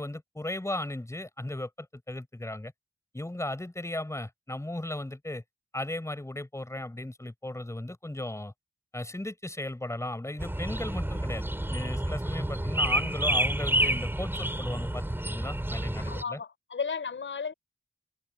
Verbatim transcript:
வந்து குறைவா அணிஞ்சு அந்த வெப்பத்த தவிர்த்துக்கிறாங்க. இவங்க அது தெரியாம நம்ம ஊர்ல வந்துட்டு அதே மாரி உடை போடுறேன் அப்படின்னு சொல்லி போடுறது வந்து கொஞ்சம் அ சிந்திச்சு செயல்படலாம். அப்படி இது பெண்கள் மட்டும் கிடையாது. அ சில சமயம் பார்த்தீங்கன்னா, ஆண்களும் அவங்க வந்து இந்த கோட் சூட் போடுவாங்க பார்த்துருக்கீங்களா? வேலை நேரங்கள்ல. ஆமா. அதெல்லாம் நம்ம ஆளுங்க